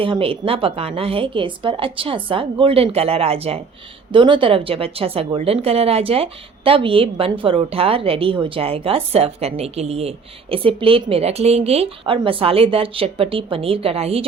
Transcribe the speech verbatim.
हमें इतना पकाना है कि इस पर अच्छा सा गोल्डन कलर आ जाए। दोनों तरफ जब अच्छा सा गोल्डन कलर आ जाए तब ये बन परोठा रेडी हो जाएगा सर्व करने के लिए। इसे प्लेट में रख लेंगे और मसालेदार चटपटी पनीर कढ़ाई